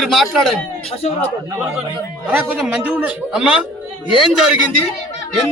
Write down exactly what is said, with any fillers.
మాట్లాడండి కొంచెం మంచిగా ఉండదు అమ్మా. ఏం జరిగింది?